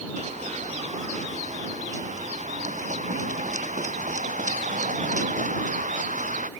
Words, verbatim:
(no speech)